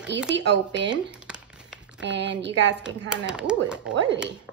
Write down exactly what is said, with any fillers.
easy open. And you guys can kind of, ooh, it's oily.